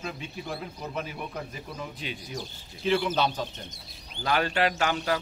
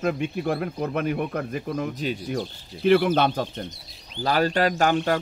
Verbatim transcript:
বিক্রি করবেন, কোরবানি হোক আর যে কোনো জি জি হোক, কিরকম দাম চাচ্ছেন? লালটার দামটা